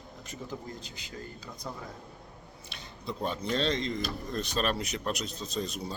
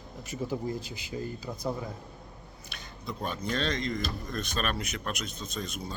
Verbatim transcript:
przygotowujecie się i praca w R E. Dokładnie i staramy się patrzeć to, co jest u nas.